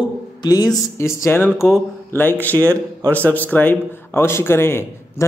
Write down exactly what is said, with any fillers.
Please इस channel को like share और सब्सक्राइब अवश्य करें।